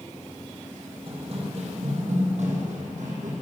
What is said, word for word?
(no speech)